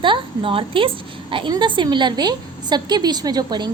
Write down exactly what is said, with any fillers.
The north east. In the similar way सबके बीच में जो पढ़ेंगे